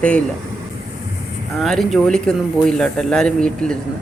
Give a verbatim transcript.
ഇല്ല. ആരും ജോലിക്കൊന്നും പോയില്ല കേട്ടോ, എല്ലാവരും വീട്ടിലിരുന്ന്